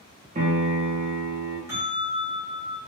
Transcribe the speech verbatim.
(no speech)